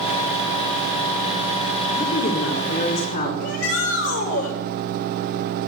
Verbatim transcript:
Where is Tom?